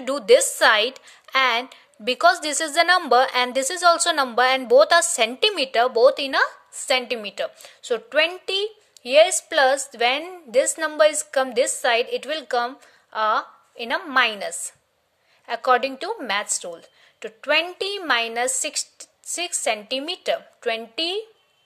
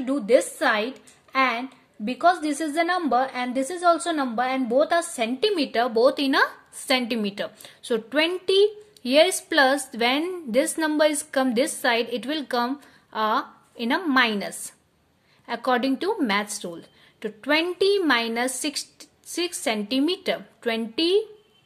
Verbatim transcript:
do this side, and because this is the number and this is also number and both are centimeter, both in a centimeter. So twenty here is plus, when this number is come this side, it will come uh, in a minus according to maths rule. So twenty minus six, six centimeter. twenty